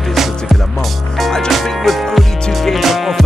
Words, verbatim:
this particular month. I just think with only two games on offer,